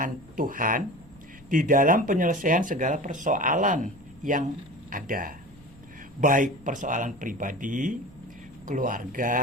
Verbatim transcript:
Tuhan di dalam penyelesaian segala persoalan yang ada, baik persoalan pribadi, keluarga,